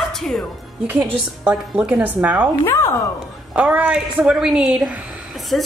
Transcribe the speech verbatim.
have to. You can't just like look in his mouth? No. All right, so what do we need? Scissors.